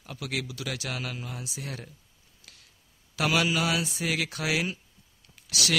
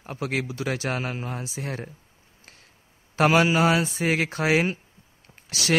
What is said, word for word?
අපගේ බුදුරජාණන් වහන්සේ හැර තමන් වහන්සේගේ කයෙන්